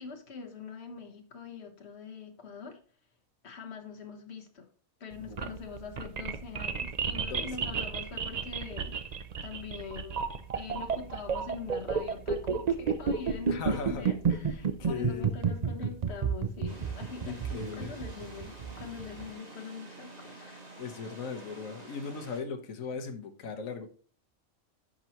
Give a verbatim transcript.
amigos, que es uno de México y otro de Ecuador, jamás nos hemos visto, pero nos conocemos hace doce años. Y nos, nos hablamos fue porque también eh, locutábamos en una radio otaku que había en entonces. Por eso nunca nos conectamos. Y así cuando les digo, cuando les digo con un saco. Es verdad, es verdad. Y uno no sabe lo que eso va a desembocar a largo.